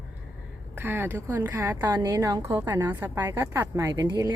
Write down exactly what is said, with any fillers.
ค่ะทุกคนคะตอนนี้น้องโคกกับน้องสไปก็ตัดใหม่เป็นที่